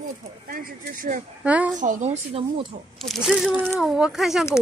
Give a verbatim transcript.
木头，但是这是啊好东西的木头，这是吗？我看像狗。